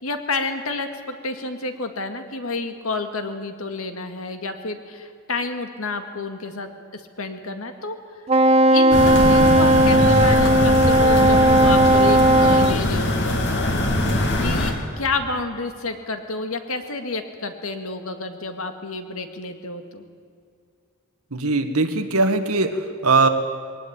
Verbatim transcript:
या parental expectations एक होता है ना कि भाई कॉल करूंगी तो लेना है, या फिर टाइम उतना आपको उनके साथ स्पेंड करना है, तो इन सब चीज़ को आप कैसे मैनेज करते हो जब वो आप ब्रेक ले रही हो, कि क्या बाउंड्रीज सेट करते हो या कैसे रिएक्ट करते हैं लोग अगर जब आप ये ब्रेक लेते हो तो? जी, देखिए क्या है कि अ